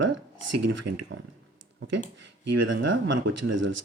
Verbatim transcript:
సిగ్నిఫికెంట్గా ఉంది. ఓకే, ఈ విధంగా మనకు వచ్చిన రిజల్ట్స్